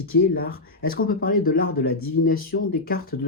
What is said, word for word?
L'art. Est-ce qu'on peut parler de l'art de la divination, des cartes, de